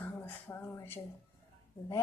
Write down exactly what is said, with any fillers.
Vamos, vamos,